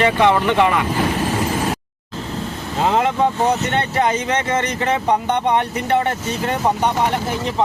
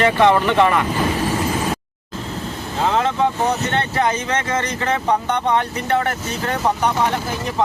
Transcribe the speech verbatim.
അവിടുന്ന് കാണാം. ഞങ്ങളിപ്പോ പോത്തിനായിട്ട് ഹൈവേ കയറിയിക്കണേ പന്താ പാലത്തിന്റെ അവിടെ എത്തിക്കണേ. പന്താ പാലം കഴിഞ്ഞ്